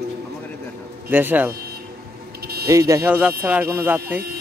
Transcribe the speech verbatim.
দেশাল। এই দেশাল জাত ছাড়া আর কোনো জাত নেই?